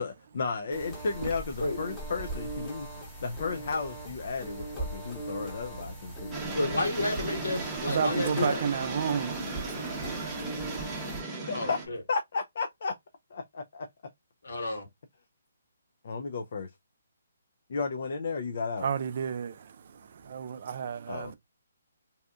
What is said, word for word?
But, nah, it, it tricked me out because the first person, you, the first house you added was fucking Uthor. That's why I can do it. So why you have to make that? Because I have to go back in that home. Oh, shit. Hold on. Well, let me go first. You already went in there or you got out? I already did. I, I had... I had